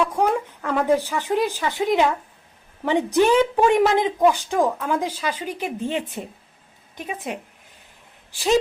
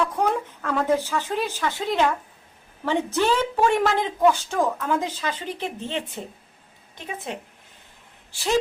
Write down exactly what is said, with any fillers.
তখন আমাদের শাশুড়ির শাশুড়িরা মানে যে পরিমাণের কষ্ট আমাদের শাশুড়িকে দিয়েছে, ঠিক আছে, সেই